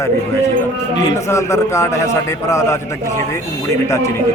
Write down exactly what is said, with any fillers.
ਵੀ ਹੋਇਆ ਸੀਗਾ। ਤਿੰਨ ਸਾਲ ਦਾ ਰਿਕਾਰਡ ਹੈ ਸਾਡੇ ਭਰਾ ਦਾ, ਅੱਜ ਤੱਕ ਕਿਸੇ ਦੇ ਉਂਗਲੀ ਵੀ ਟੱਚ ਨਹੀਂ ਕੀਤੀ।